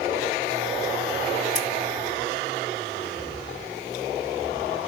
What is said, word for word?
(no speech)